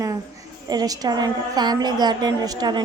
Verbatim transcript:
restaurant family garden restaurant